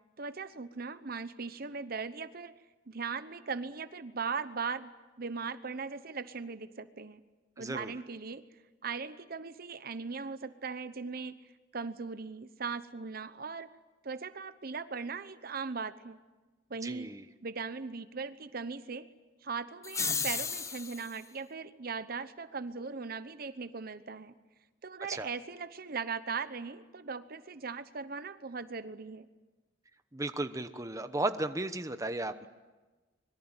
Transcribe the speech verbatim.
त्वचा सूखना, मांसपेशियों में दर्द या फिर ध्यान में कमी या फिर बार बार बीमार पड़ना जैसे लक्षण भी दिख सकते हैं। ज़रूर। उदाहरण के लिए आयरन की कमी से एनीमिया हो सकता है, जिनमें कमजोरी, सांस फूलना और त्वचा का पीला पड़ना एक आम बात है। वहीं जी। विटामिन बी ट्वेल्व की कमी से हाथों में और पैरों में झंझनाहट या फिर याददाश्त का कमजोर होना भी देखने को मिलता है। तो अगर अच्छा। ऐसे लक्षण लगातार रहें तो डॉक्टर से जांच करवाना बहुत जरूरी है। बिल्कुल, बिल्कुल। बहुत गंभीर चीज़ बताई आपने।